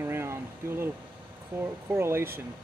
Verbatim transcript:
around, do a little cor correlation